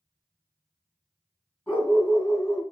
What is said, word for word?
(no speech)